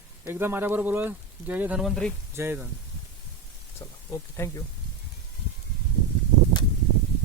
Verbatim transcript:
एकदा माझ्याबरोबर बोला, जय जय धन्वंतरी. जय धन. चला, ओके, थँक्यू.